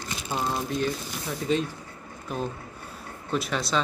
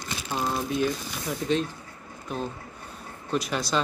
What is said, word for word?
हाँ अभी ये हट गई, तो कुछ ऐसा